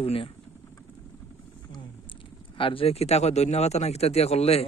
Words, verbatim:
আর যে কিতা কয় ধন্যবাদ না কিতা দিয়া করলে